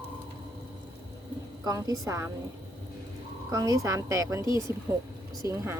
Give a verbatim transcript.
กล่องที่สามนี่กล่องที่สามแตกวันที่สิบหกสิงหา